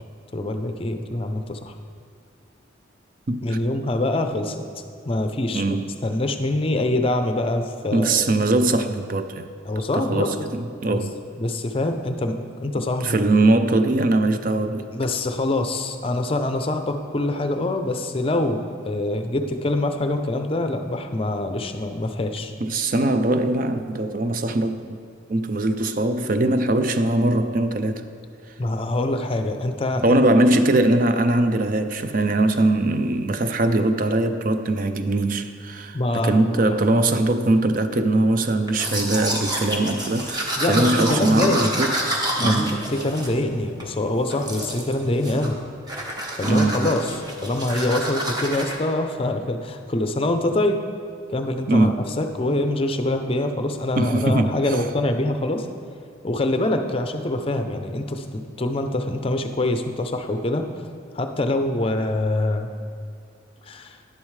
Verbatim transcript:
قلت له بقلبك ايه؟ قلت له يا عم انت صح. من يومها بقى خلصت، ما فيش، ما مم. تستناش مني اي دعم بقى في. بس ما زال صاحبك برضه يعني. هو انت خلاص صاحبك، كده اه. بس بس فاهم انت، انت في صاحبي. النقطة دي أنا ماليش دعوة بيك. بس خلاص انا صار انا صاحبك كل حاجه، اه بس لو آه، جيت تتكلم معاه في حاجه من الكلام ده، لا بح معلش ما ما فيهاش. بس أنا برأيي لا، أنت طالما صاحبك وأنتوا ما زلتوا صحاب فليه ما تحاولش معاه مرة اتنين وتلاتة؟ ما هقول لك حاجه انت. هو أنا ما بعملش كده إن أنا أنا عندي رهاب، شوف يعني أنا مثلا بخاف حد يرد عليا برد ما يعجبنيش. لكن ما أنت طالما صاحبك وأنت متأكد إن هو مثلا مش هيضايقك بالكلام أو كده لا، فليه ما مش في تحاولش كلام معاه؟ ضايقني، ما في كلام ضايقني، بس هو هو صاحبي، بس في كلام ضايقني انا. فاللي هو خلاص، أمم. طالما هي وصلت لكده يا اسطى، فكل سنه وانت طيب. كمل انت مع أمم. نفسك وهي ما تشغلش بالك بيها، خلاص. انا انا حاجه انا مقتنع بيها خلاص. وخلي بالك عشان تبقى فاهم، يعني انت طول ما انت انت ماشي كويس وانت صح وكده، حتى لو